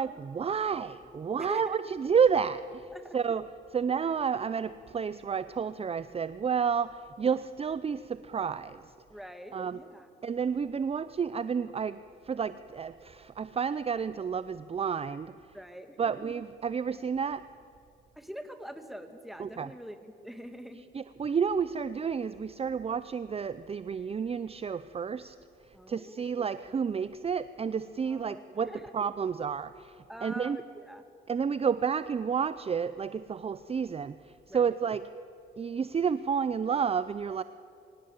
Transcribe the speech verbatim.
like, why? Why would you do that? So, so now I'm at a place where I told her, I said, well, you'll still be surprised. Right. Um, yeah. And then we've been watching, I've been, I, for like, uh, I finally got into Love is Blind. Right. But we've, have you ever seen that? I've seen a couple episodes. Yeah, okay. Definitely really interesting. Yeah. Well, you know what we started doing is we started watching the, the reunion show first oh. to see like who makes it and to see like what the problems are. Uh, and then yeah. and then we go back and watch it like it's the whole season. So right. it's like you see them falling in love and you're like,